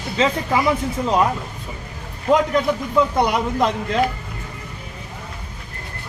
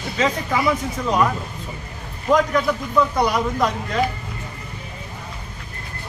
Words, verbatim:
Basic common sense ಅಲ್ವಾ? Court ಗಟ್ಟಲೆ ದುಡ್ಡು ಬರ್ತಲ್ಲ, ಅವರಿಂದ ಹಂಗೆ